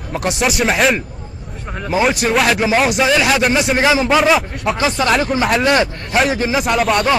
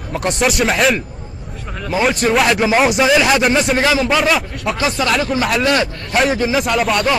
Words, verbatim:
ما كسرش محل، ما قلتش الواحد لا مؤاخذه الحق ده الناس اللي جايه من بره هتكسر عليكم المحلات، هيج الناس على بعضها.